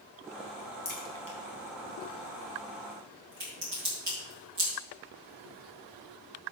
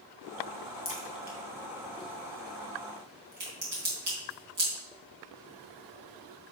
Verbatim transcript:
(no speech)